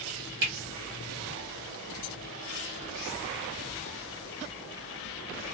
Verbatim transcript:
(no speech)